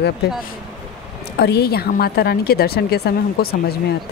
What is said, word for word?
पे और ये यहाँ माता रानी के दर्शन के समय हमको समझ में आता है।